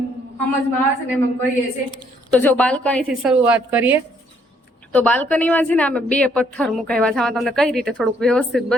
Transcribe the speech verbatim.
સમજમાં આવે છે ને એમાં કરીએ છીએ. તો જો બાલ્કનીથી શરૂઆત કરીએ તો બાલ્કનીમાં છે ને અમે બે પથ્થર મુકાવ્યા છે. આમાં તમને કઈ રીતે થોડુંક વ્યવસ્થિત